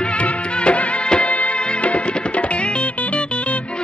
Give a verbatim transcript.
(no speech)